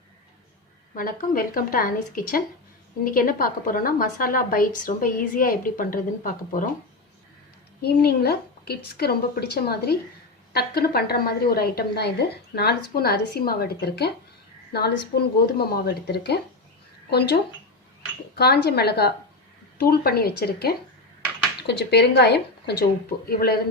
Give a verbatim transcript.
வணக்கம், welcome to Annie's kitchen. இன்றைக்கி என்ன பார்க்க போகிறோன்னா மசாலா பைட்ஸ் ரொம்ப ஈஸியாக எப்படி பண்ணுறதுன்னு பார்க்க போகிறோம். ஈவினிங்கில் கிட்ஸ்க்கு ரொம்ப பிடிச்ச மாதிரி டக்குன்னு பண்ணுற மாதிரி ஒரு ஐட்டம் தான் இது. நாலு ஸ்பூன் அரிசி மாவு எடுத்திருக்கேன், நாலு ஸ்பூன் கோதுமை மாவு எடுத்திருக்கேன், கொஞ்சம் காஞ்ச மிளகாய் தூள் பண்ணி வச்சுருக்கேன், கொஞ்சம் பெருங்காயம், கொஞ்சம் உப்பு, இவ்வளோ இருந்து